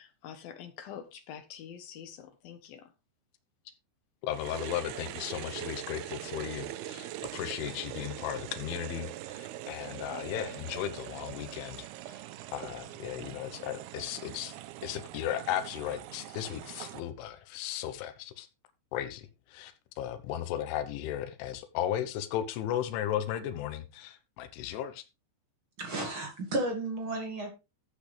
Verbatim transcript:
author and coach. Back to you, Cecil. Thank you. Love it, love it, love it. Thank you so much, Elise. Grateful for you. Appreciate you being part of the community. And uh, yeah, enjoyed the long weekend. Uh, yeah, you know, it's it's it's it's a, you're absolutely right. This week flew by so fast. It was crazy. But wonderful to have you here as always. Let's go to Rosemary. Rosemary, good morning. Mike is yours. Good morning,